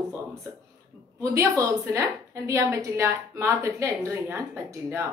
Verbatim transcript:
Firms. പുതിയ ഫേംസിന് എന്ത് ചെയ്യാൻ പറ്റില്ല, മാർക്കറ്റിൽ എൻ്റർ ചെയ്യാൻ പറ്റില്ല.